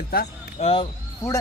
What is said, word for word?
पुढे